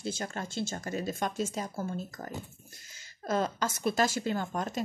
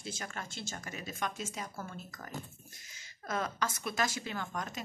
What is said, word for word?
de chakra a cincea, care de fapt este a comunicării. Ascultați și prima parte